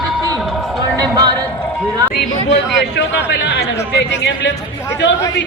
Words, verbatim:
Swarnim Bharat. Bold the Ashoka Pala and a rotating emblem. It also features